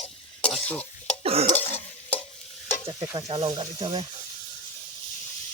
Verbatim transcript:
আসো চারটে কাঁচা লঙ্কা দিতে হবে।